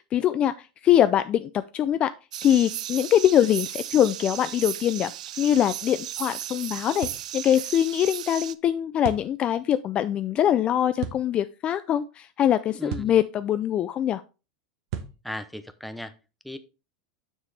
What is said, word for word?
Ví dụ nha, khi mà bạn định tập trung ấy bạn, thì những cái điều gì sẽ thường kéo bạn đi đầu tiên nhỉ? Như là điện thoại thông báo này, những cái suy nghĩ linh ta linh tinh, hay là những cái việc mà bạn mình rất là lo cho công việc khác không? Hay là cái sự Ừm. mệt và buồn ngủ không nhỉ? À, thì thực ra nha, cái